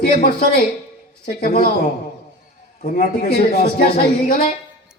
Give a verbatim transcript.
ଗୋଟିଏ ବର୍ଷରେ ସେ କେବଳ ଶଯ୍ୟାଶାୟୀ ହେଇଗଲେ।